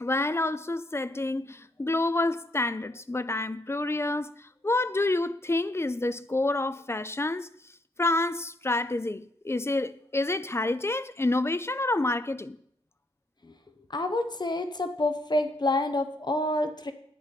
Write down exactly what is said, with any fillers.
while also setting global standards. But I am curious, what do you think is the score of fashion's France strategy? Is it is it heritage, innovation, or a marketing? I would say it's a perfect blend of all three.